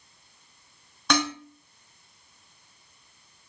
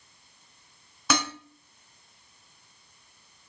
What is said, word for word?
(no speech)